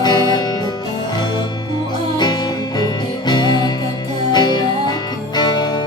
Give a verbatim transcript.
(no speech)